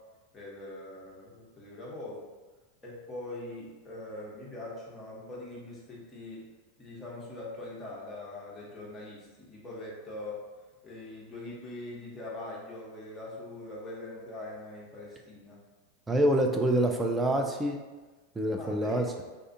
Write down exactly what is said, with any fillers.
per, per il lavoro e poi eh, mi piacciono un po' di libri scritti diciamo sull'attualità da, dai giornalisti, tipo ho letto eh, i due libri di Travaglio, quelli là sulla guerra in Ucraina e in Palestina. Avevo letto quelli della Fallaci, quelli della Ah, Fallaci. ok.